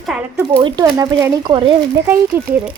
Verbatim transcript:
സ്ഥലത്ത് പോയിട്ട് വന്നപ്പോഴാണ് ഈ കൊറിയർ എൻ്റെ കൈ കിട്ടിയത്.